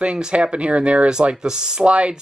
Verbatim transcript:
things happen here and there is like the slide